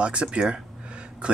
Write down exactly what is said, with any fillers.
Box up here.